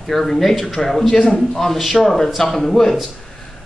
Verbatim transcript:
the Irving Nature Trail, which isn't on the shore, but it's up in the woods.